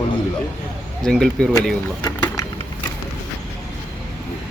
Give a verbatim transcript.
jungle pure വലിയുള്ള